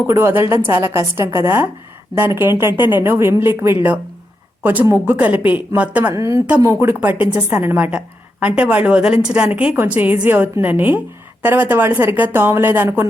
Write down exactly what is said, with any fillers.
మూకుడు వదలడం చాలా కష్టం కదా, దానికి ఏంటంటే నేను విమ్ లిక్విడ్లో కొంచెం ముగ్గు కలిపి మొత్తం అంతా మూకుడికి పట్టించేస్తానమాట. అంటే వాళ్ళు వదిలించడానికి కొంచెం ఈజీ అవుతుందని. తర్వాత వాళ్ళు సరిగ్గా తోమలేదు అనుకున్న